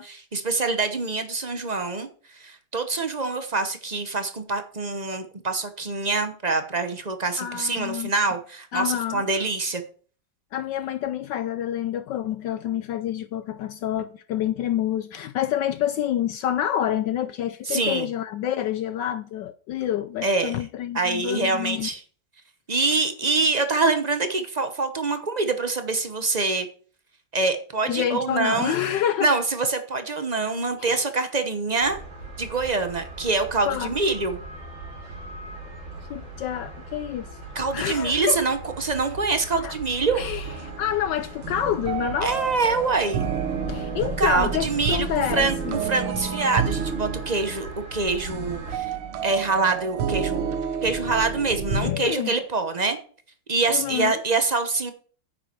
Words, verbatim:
especialidade minha do São João. Todo São João eu faço aqui, faço com, pa- com, com paçoquinha pra, pra gente colocar assim por cima no Ah, final. Nossa, fica uma aham. delícia. A minha mãe também faz, a dela eu ainda como, que ela também faz isso de colocar paçoca, fica bem cremoso. Mas também, tipo assim, só na hora, entendeu? Porque aí fica aquele Sim, geladeira, gelado, iu, vai ficando um é. trem Aí bolinho. realmente. E, e eu tava lembrando aqui que fal- falta uma comida pra eu saber se você é, pode Gente, ou ou não. não. Não, se você pode ou não manter a sua carteirinha de Goiânia, que é o caldo de Qual? milho. Que, dia- que isso? Caldo de milho, você não, co- você não conhece caldo de milho? Ah, não, é tipo caldo, não é não? É, uai. O Então, o caldo que de que milho com acontece? frango, com frango desfiado. A gente bota o queijo, o queijo é, ralado, o queijo, queijo ralado mesmo, não o queijo Sim. aquele pó, né? E a, e a, Uhum. e a salsinha.